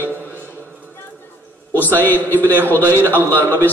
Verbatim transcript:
Usaid ইবনে হুদাইর আল্লাহর নবী